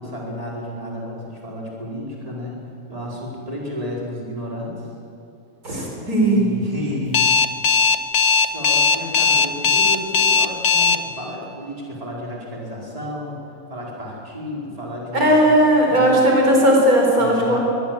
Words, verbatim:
não sabe nada de nada, gosta de falar de política, né? É um assunto predileto dos ignorantes. E... só que acabou de falar de política, falar de radicalização, falar de partido, falar de... É, eu acho que tem muita associação de uma...